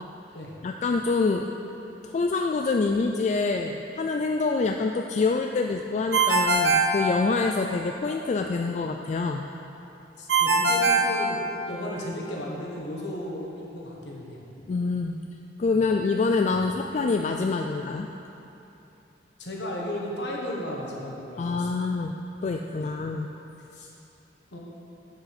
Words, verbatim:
네. 약간 좀 험상궂은 이미지에 하는 행동은 약간 또 귀여울 때도 있고 하니까는 그 영화에서 되게 포인트가 되는 것 같아요. 네, 그게 조금 영화를 재밌게 만드는 요소인 것 같긴 해요. 음, 그러면 이번에 나온 사 편이 마지막인가요? 제가 알기로는 파이브가 마지막이에요. 아, 또 있구나.